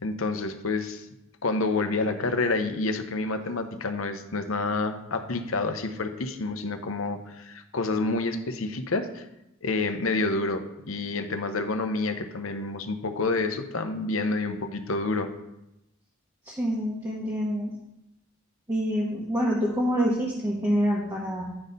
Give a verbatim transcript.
Entonces, pues cuando volví a la carrera y, y eso que mi matemática no es, no es nada aplicado así fuertísimo, sino como cosas muy específicas, eh, me dio duro. Y en temas de ergonomía, que también vimos un poco de eso, también me dio un poquito duro. Sí, te entiendo. Y bueno, ¿tú cómo lo hiciste en general para...?